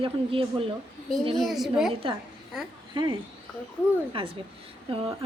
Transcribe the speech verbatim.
যখন গিয়ে বললো যে নন্দিতা হ্যাঁ আসবে তো